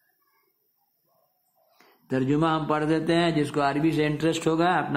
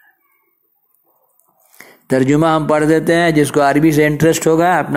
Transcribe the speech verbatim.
तर्जुमा हम पढ़ देते हैं, जिसको अरबी से इंटरेस्ट होगा अपना